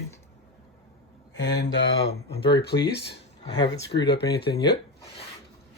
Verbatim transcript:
and uh, I'm very pleased. I haven't screwed up anything yet.